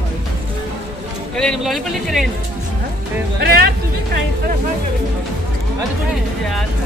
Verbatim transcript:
Keren bulan ini paling keren. Keren, tu ni kain, ada apa? Ada pun dia.